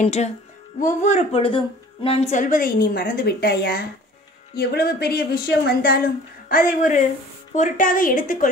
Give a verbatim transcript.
என்று ஒவ்வொரு பொழுதும் நான் சொல்வதை நீ மறந்து விட்டாயா? எவ்வளவு பெரிய விஷயம் வந்தாலும் அதை ஒரு பொருட்டாக எடுத்துக்கொள்ள